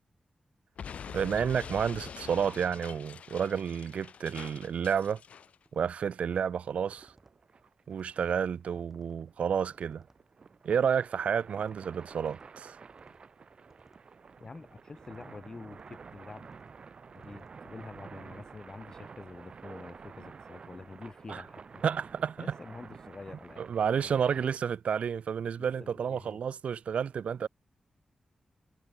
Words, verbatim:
بما انك مهندس اتصالات يعني و- وراجل جبت ال- اللعبة وقفلت اللعبة خلاص واشتغلت وخلاص كده. ايه رأيك في حياة مهندس الاتصالات؟ يا عم هتلبس اللعبة دي وتسيب اللعبة دي تقولها بعد ما مثلا يبقى عندي شركة زي فودافون ولا شركة زي اتصالات ولا تدير فيها. لسه مهندس صغير في الآخر. معلش انا راجل لسه في التعليم، فبالنسبة لي لسه انت طالما بيبي. خلصت واشتغلت يبقى انت